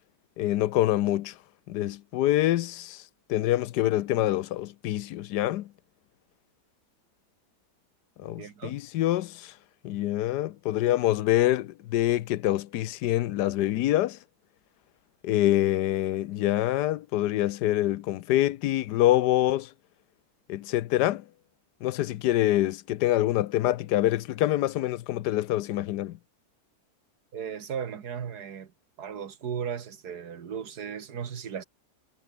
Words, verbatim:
eh, no cobran mucho. Después tendríamos que ver el tema de los auspicios, ¿ya? Entiendo. Auspicios, ya. Podríamos ver de que te auspicien las bebidas. eh, ya podría ser el confeti, globos, etcétera. No sé si quieres que tenga alguna temática. A ver, explícame más o menos cómo te la estabas imaginando. Eh, estaba imaginándome algo oscuras, este, luces, no sé si las